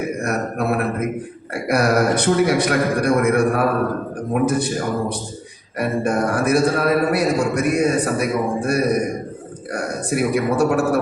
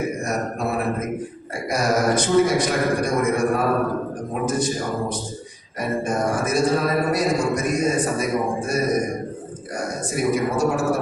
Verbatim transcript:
ரொம்ப நன்றி. ஷூட்டிங் ஆக்சுவலாக கிட்டத்தட்ட ஒரு இருபது நாள் முடிஞ்சிச்சு ஆல்மோஸ்ட். அண்ட் அந்த இருபது நாளிலுமே எனக்கு ஒரு பெரிய சந்தேகம் வந்து, சரி ஓகே மொதல் படத்தில்